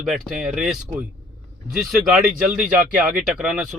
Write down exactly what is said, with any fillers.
बैठते हैं रेस कोई, जिससे गाड़ी जल्दी जाके आगे टकराना शुरू